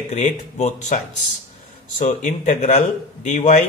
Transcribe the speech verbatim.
Integrate both sides. So integral dy